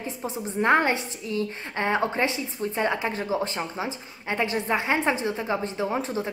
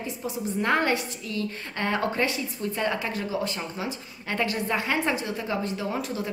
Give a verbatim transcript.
w jaki sposób znaleźć i określić swój cel, a także go osiągnąć. Także zachęcam Cię do tego, abyś dołączył do tego